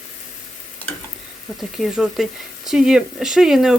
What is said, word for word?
Отакий жовтий. Цієї шиї не